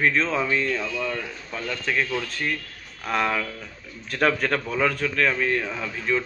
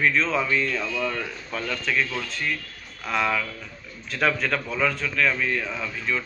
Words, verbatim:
video আমি আবার parlour থেকে করছি, আর যেটা যেটা বলার জন্য আমি ভিডিও